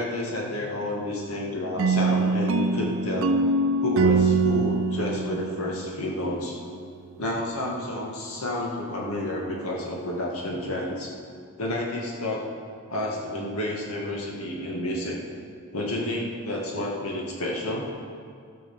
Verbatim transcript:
Characters had their own distinct rap sound, and you could tell who was who just by the first few notes. Now, some songs sound familiar because of production trends. The nineties taught us to embrace diversity in music. Don't you think that's what made it special?